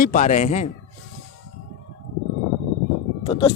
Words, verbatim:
पा रहे हैं। तो दोस्तों